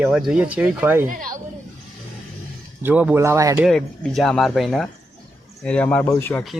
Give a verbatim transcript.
હવે જોઈએ છે એવી ખવાઈ જો બોલાવા હેડ્યો એક બીજા અમારા ભાઈને એટલે અમારે બહુ શોખીન